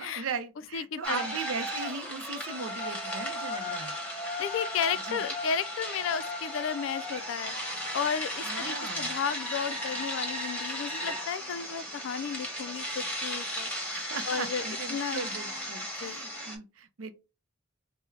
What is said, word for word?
Right. उसी की तो आप तरह। भी वैसे ही उसी से मोटिवेटेड हैं मुझे लग रहा है। देखिए जी। कैरेक्टर कैरेक्टर मेरा उसकी तरह मैच होता है और इस तरीके से हाँ। भाग-दौड़ करने वाली ज़िंदगी मुझे लगता है कभी मैं कहानी लिखूँगी खुद के ऊपर और इतना बिल्कुल, बिल्कुल। हुँ। मे